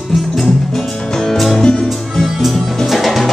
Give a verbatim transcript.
(no speech)